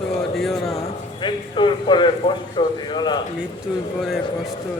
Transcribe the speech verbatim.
দিও না, মৃত্যুর পরে কষ্ট দিও না, মৃত্যুর পরে কষ্ট